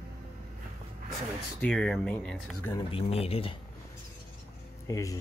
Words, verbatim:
Some exterior maintenance is going to be needed. Here's your